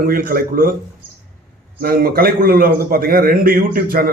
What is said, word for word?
கலைக்குழு நாங்கள் கலைக்குழுவில் வந்து பார்த்தீங்கன்னா ரெண்டு யூடியூப் சேனல்